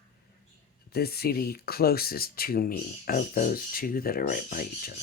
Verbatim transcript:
the city closest to me of those two that are right by each other.